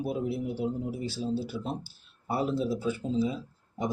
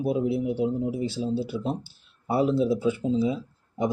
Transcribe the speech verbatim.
போகிற வீடியோங்களை தொடர்ந்து நோட்டிஃபிகேஷன் வந்துட்டுருக்கோம். ஆளுங்கிறத ப்ரெஸ் பண்ணுங்கள். அப்போ